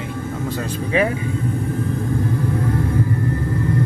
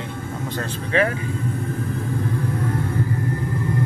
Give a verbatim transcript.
Vamos a despegar.